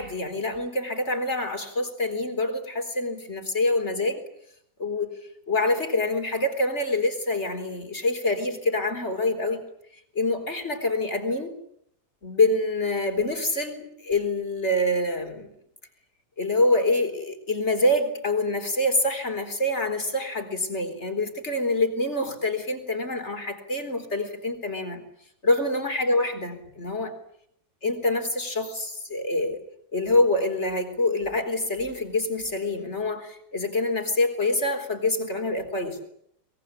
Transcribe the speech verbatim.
يعني لأ، ممكن حاجات أعملها مع أشخاص تانيين برضه تحسّن في النفسية والمزاج، و وعلى فكرة يعني من الحاجات كمان اللي لسه يعني شايفة reel كده عنها قريب أوي، إنه إحنا كبني آدمين بن بنفصل ال اللي هو إيه، المزاج أو النفسية الصحة النفسية عن الصحة الجسمية، يعني بنفتكر إن الاتنين مختلفين تمامًا أو حاجتين مختلفتين تمامًا، رغم إن هُم حاجة واحدة، إن هو أنت نفس الشخص آآ اللي هو اللي هيكو العقل السليم في الجسم السليم، إن هو إذا كان النفسية كويسة فالجسم كمان هيبقى كويس.